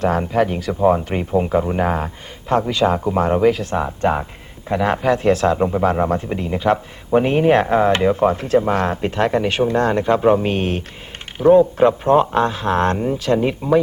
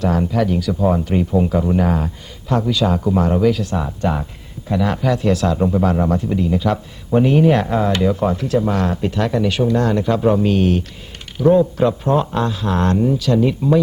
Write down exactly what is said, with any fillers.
อาจารย์แพทย์หญิงสุพรตรีพงศ์กรุณาภาควิชากุมารเวชศาสตร์จากคณะแพทยศาสตร์โรงพยาบาลรามาธิบดีนะครับวันนี้เนี่ย เอ่อ เดี๋ยวก่อนที่จะมาปิดท้ายกันในช่วงหน้านะครับเรามีโรคกระเพาะอาหารชนิดไม่